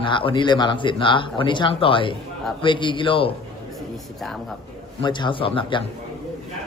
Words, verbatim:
นะวันนี้เลยมารังสิตนะวันนี้ช่างต่อยเวทีกิโลสี่สิบสามครับเมื่อเช้าสอบหนักยัง